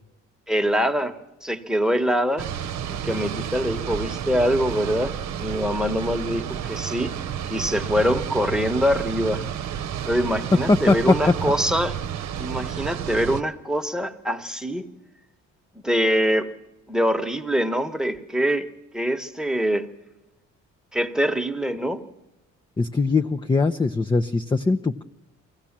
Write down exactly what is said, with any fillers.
Helada, se quedó helada y que mi tita le dijo, ¿viste algo, verdad? Y mi mamá nomás le dijo que sí y se fueron corriendo arriba. Pero imagínate ver una cosa, imagínate ver una cosa así de, de horrible, ¿no, hombre? Qué, qué este, qué terrible, ¿no? Es que viejo, ¿qué haces? O sea, si estás en tu,